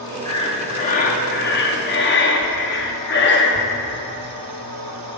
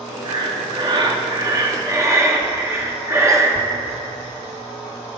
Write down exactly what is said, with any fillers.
(no speech)